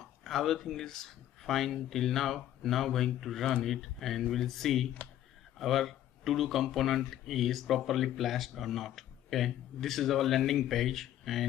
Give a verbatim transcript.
everything is fine till now. Now going to run it and we'll see our to-do component is properly placed or not. Okay, this is our landing page, and